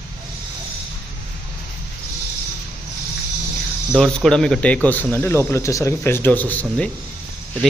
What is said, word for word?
Doors కూడా మీకు take వస్తుందండి. లోపల వచ్చేసరికి ఫ్రెష్ డోర్స్ వస్తుంది. ఇది